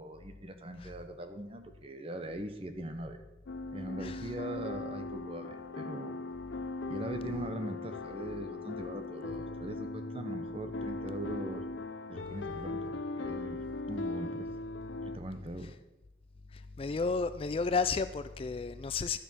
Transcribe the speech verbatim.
o ir directamente a Cataluña, porque ya de ahí sí que tiene nave. En Andalucía hay poco ave, pero y el ave tiene una gran ventaja, es bastante barato. Los trayectos cuestan a lo mejor treinta euros y los quinientos kilómetros, que es un buen precio, treinta a cuarenta euros. Me dio, me dio gracia porque no sé si